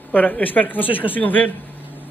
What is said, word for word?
Ora, eu espero que vocês consigam ver